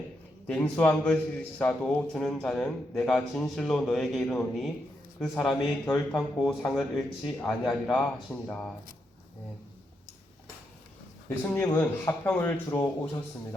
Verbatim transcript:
냉수한 것이라도 주는 자는 내가 진실로 너에게 이르노니 그 사람이 결탄코 상을 잃지 아니하리라 하시니라. 네. 예수님은 화평을 주러 오셨습니다.